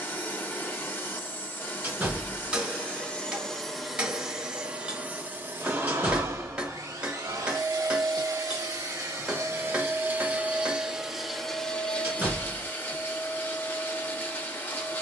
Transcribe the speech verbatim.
(no speech)